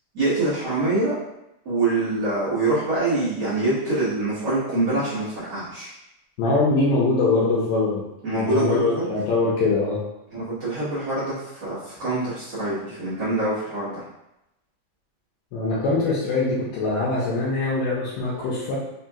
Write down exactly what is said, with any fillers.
يقتل الحرامية وال... ويروح بقى ي- يعني يبطل المفعول القنبلة عشان ما يفرقعش. ما هي دي موجودة برضه في فالورانت. موجودة برضه دي فعلا. يعتبر كده اه. أنا كنت بحب الحوار ده في, في كاونتر سترايك، كانت جامدة أوي في الحوار ده. انا كونتر سترايك دي كنت بلعبها زمان، هي ولعبة اسمها كروس